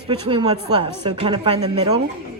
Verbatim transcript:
between what's left, so kind of find the middle.